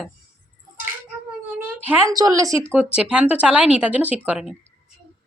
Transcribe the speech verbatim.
Fan চললে শীত করছে, ফ্যান তো চালায়নি তার জন্য শীত করেনি।